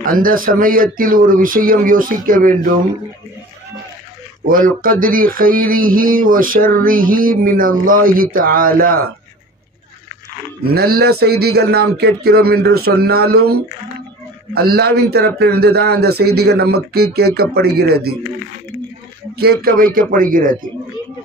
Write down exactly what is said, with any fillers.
அந்த சமயத்தில் ஒரு விஷயம் யோசிக்க வேண்டும். வல் கத்ரி கைரிஹி வ ஷர்ரிஹி மினல்லாஹி தஆலா. நல்ல செய்திகள் நாம் கேட்கிறோம் என்று சொன்னாலும் அல்லாஹ்வின் தரப்பிலிருந்து தான் அந்த செய்திகள் நமக்கு கேட்கப்படுகிறது, கேட்க வைக்கப்படுகிறது.